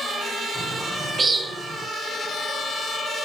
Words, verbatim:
(no speech)